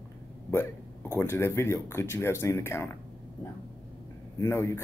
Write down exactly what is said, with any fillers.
But according to that video, could you have seen the counter? No. No, you couldn't.